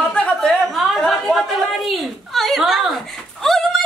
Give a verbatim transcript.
खाते खाते हाँ खाते खाते मारी हाँ